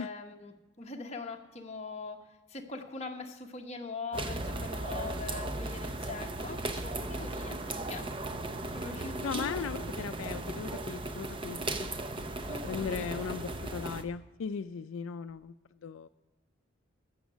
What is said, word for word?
ehm, vedere un attimo se qualcuno ha messo foglie nuove, no, ma è una cosa terapeutica, prendere una boccata d'aria. Sì, sì, sì, sì, no, no, concordo